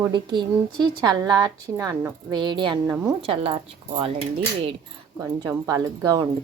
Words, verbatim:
ఉడికించి చల్లార్చిన అన్నం, వేడి అన్నము చల్లార్చుకోవాలండి. వేడి కొంచెం పలుగ్గా వండుకోవాలి.